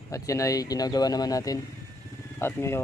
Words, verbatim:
At yan ay ginagawa naman natin. At ngayon